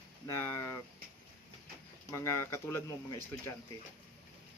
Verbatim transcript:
na mga katulad mo mga estudyante.